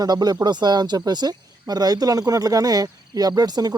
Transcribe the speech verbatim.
డబ్బులు ఎప్పుడు వస్తాయా అని చెప్పేసి మరి రైతులు అనుకున్నట్లుగానే ఈ అప్డేట్స్ అన్ని